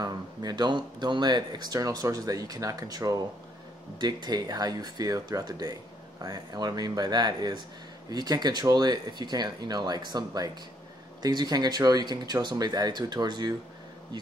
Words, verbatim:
Um, you know, don't don't let external sources that you cannot control dictate how you feel throughout the day. Right? And what I mean by that is, if you can't control it, if you can't, you know, like some like things you can't control, you can control somebody's attitude towards you. You